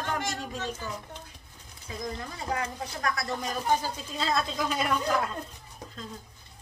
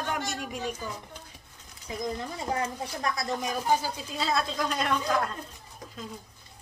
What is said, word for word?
Aba ang binibili ko. Siguro naman, nag-ano pa siya. Baka daw meron pa. So, titignan natin kung meron pa.